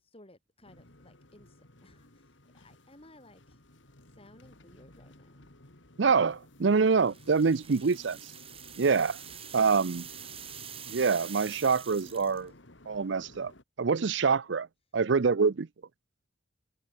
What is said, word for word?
sort of kind of like insane. Am I like sounding weird right now? No, no, no, no, no. That makes complete sense. Yeah. Um, yeah, my chakras are all messed up. What's a chakra? I've heard that word before.